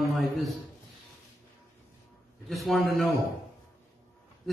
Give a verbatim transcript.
My visit. I just wanted to know